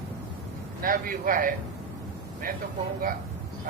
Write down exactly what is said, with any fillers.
ना भी हुआ है, मैं तो कहूँगा